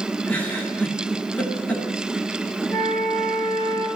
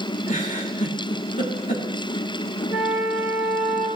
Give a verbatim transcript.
(no speech)